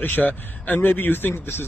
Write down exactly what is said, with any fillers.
and maybe you think this is